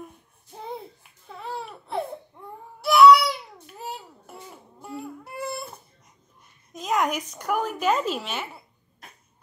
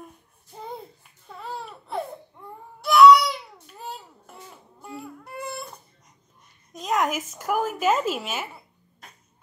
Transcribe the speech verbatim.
Yeah, he's calling Daddy, man.